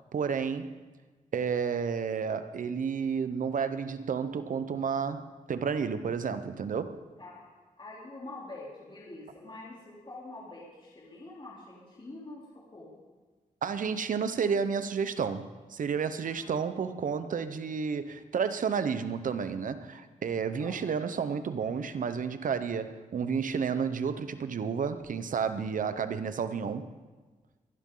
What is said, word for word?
porém é, ele não vai agredir tanto quanto uma tempranilho, por exemplo, entendeu? Tá. Aí o Malbec, beleza. Mas qual Malbec? Chileno, argentino ou socorro? Argentino seria a minha sugestão. Seria a minha sugestão por conta de tradicionalismo também, né? É, vinhos chilenos são muito bons, mas eu indicaria um vinho chileno de outro tipo de uva, quem sabe a Cabernet Sauvignon.